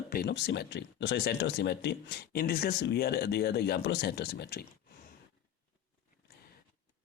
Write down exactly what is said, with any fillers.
plane of symmetry, no, sorry, center of symmetry. In this case, we are the other example of center symmetry.